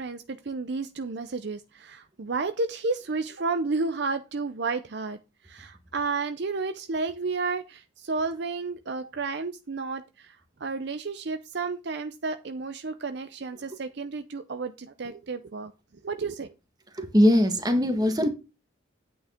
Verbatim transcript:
difference between these two messages. Why did he switch from blue heart to white heart? And you know, it's like we are solving uh, crimes, not a relationship. Sometimes the emotional connections is secondary to our detective work. What do you say? Yes, and we wasn't